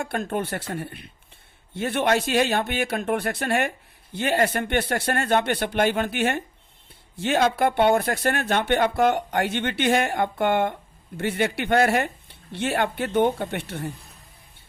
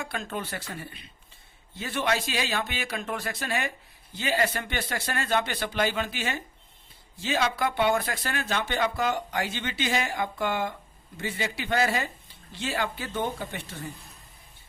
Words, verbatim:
Control section है। ये जो आईसी है यहाँ पे ये कंट्रोल सेक्शन है, ये एसएमपीएस सेक्शन है जहाँ पे सप्लाई बनती है, ये आपका पावर सेक्शन है जहाँ पे आपका आईजीबीटी है, आपका ब्रिज रेक्टिफायर है, ये आपके दो कैपेसिटर हैं।